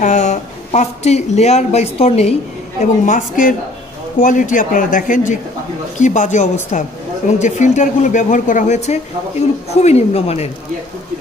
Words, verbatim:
পাঁচটি লেয়ার বা স্তর নেই এবং মাস্কের কোয়ালিটি আপনারা দেখেন যে কি বাজে অবস্থা এবং যে ফিল্টারগুলো ব্যবহার করা হয়েছে এগুলো খুবই নিম্নমানের।